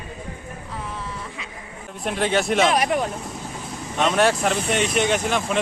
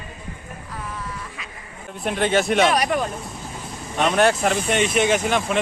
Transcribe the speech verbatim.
Service সেন্টারে গেছিলাম। আমরা এক সার্ভিসে এসে গেছিলাম ফোনে